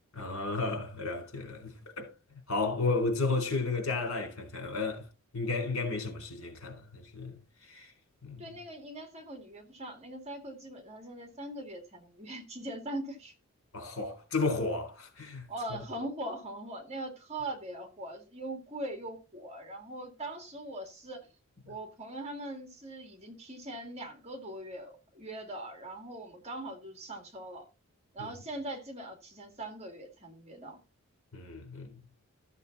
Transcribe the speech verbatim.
啊，了解了解。好，我我之后去那个加拿大也看看，呃，应该应该没什么时间看了，但是对，那嗯，个应该 cycle 你约不上，那个 cycle 基本上现在三个月才能约，提前三个月。哦，这么火啊。哦，很火很火，那个特别火，又贵又火。然后当时我是我朋友他们是已经提前两个多月约的，然后我们刚好就上车了，然后嗯现在基本要提前三个月才能约到。嗯嗯。